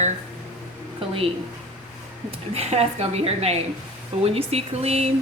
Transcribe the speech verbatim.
Colleen. That's gonna be her name. But when you see Colleen,